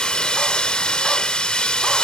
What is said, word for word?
(no speech)